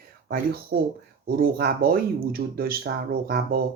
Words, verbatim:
ولی خب رقبایی وجود داشتن، رقبا